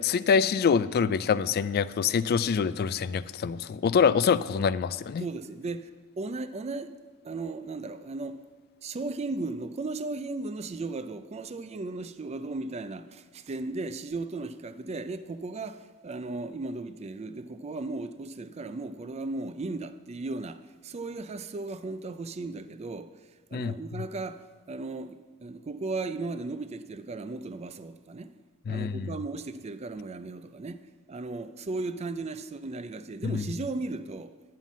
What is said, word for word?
衰退市場で取るべき多分戦略と成長市場で取る戦略って多分おそらく、おそらく異なりますよね。そうです。で、同じ、同じ、あの、なんだろう、あの、商品群の、この商品群の市場がどう、この商品群の市場がどうみたいな視点で、市場との比較で、え、ここが、あの、今伸びている、で、ここはもう落ちてるから、もうこれはもういいんだっていうような、そういう発想が本当は欲しいんだけど、あの、うん、なかなか、あの、ここは今まで伸びてきてるからもっと伸ばそうとかね、あの、ここはもう落ちてきてるからもうやめようとかね、あの、そういう単純な思想になりがちで、でも市場を見ると、